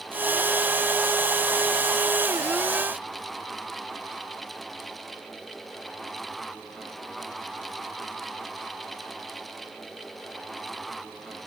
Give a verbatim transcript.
(no speech)